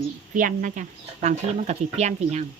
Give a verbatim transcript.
เปลี่ยนนะจ๊ะบางทีมันก็สิเปลี่ยนสิยัง